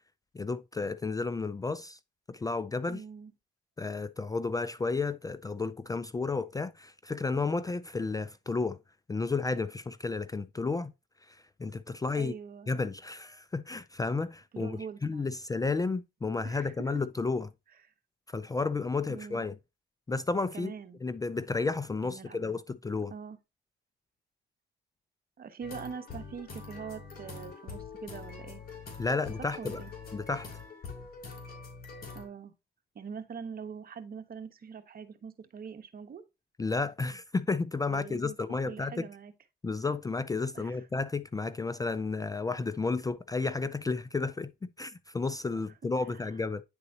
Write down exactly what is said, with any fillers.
يا دوب ت- تنزلوا من الباص، تطلعوا الجبل، مم. ت- تقعدوا بقى شوية، ت- تاخدوا لكم كام صورة وبتاع. الفكرة ان هو متعب في ال- في الطلوع. النزول عادي مفيش مشكلة، لكن الطلوع انت بتطلعي ايوه. جبل. فاهمة؟ ومش مجهود. كل السلالم ممهدة كمان للطلوع، فالحوار بيبقى متعب مم. شوية. بس طبعا في كمان. يعني ب- بتريحوا في النص لا. كده وسط الطلوع. اه. في بقى ناس في كافيهات آه، في النص كده ولا ايه؟ لا لا، دي صح تحت ولا بقى، ايه؟ دي تحت. اه. يعني مثلا لو حد مثلا نفسه يشرب حاجة في نص الطريق مش موجود؟ لا. انت بقى ولا معاكي لازم ازازة تاخد المية كل حاجة بتاعتك. معاك؟ بالظبط، معاكي ازازة المية بتاعتك، معاكي مثلا آه، واحدة مولتو، اي حاجة تاكليها كده في في نص الطلوع بتاع الجبل.